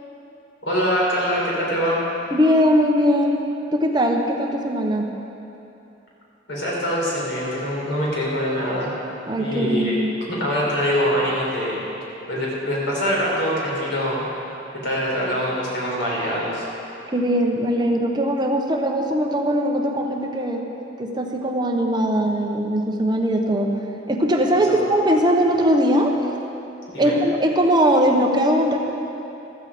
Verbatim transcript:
Hola Carla, ¿qué tal te va? Bien, muy bien. ¿Tú qué tal? ¿Qué tal tu semana? Pues ha estado excelente, no, no me quejo de nada. Ay, qué Y bien. ahora traigo ahí de, pues de, de pasar el rato tranquilo, que tal vez hablamos unos temas variados. Qué bien, me alegro. Qué bueno, me gusta, me gusta un montón cuando me encuentro con gente que, que está así como animada de, de su semana y de todo. Escúchame, ¿sabes qué Eso, estaba pensando el otro día? He, dime. como- he como desbloqueado un